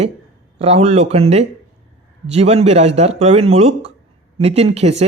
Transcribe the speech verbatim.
Rahul Lokhande, Jeevan Birajdar, Pravin मुळूक, Nitin खेसे,